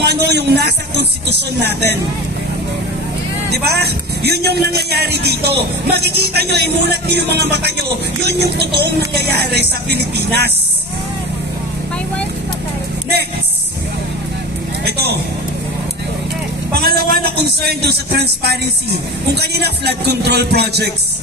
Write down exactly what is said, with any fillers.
ano yung nasa konstitusyon natin. Diba? Yun yung nangyayari dito. Makikita nyo, imulat nyo yung mga mata nyo, yun yung totoong nangyayari sa Pilipinas. Next. Ito. Pangalawa na concern doon sa transparency. Kung kanina flood control projects.